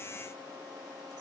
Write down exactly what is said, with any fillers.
(no speech)